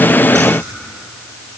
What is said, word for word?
(no speech)